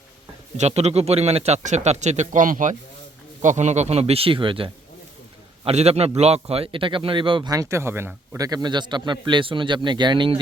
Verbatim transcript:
যতটুকু পরিমাণে চাচ্ছে তার চাইতে কম হয়, কখনো কখনো বেশি হয়ে যায়। আর যদি আপনার ব্লক হয়, এটাকে আপনার এইভাবে ভাঙতে হবে না, ওটাকে আপনি জাস্ট আপনার প্লেস অনুযায়ী আপনি গ্যার্নিং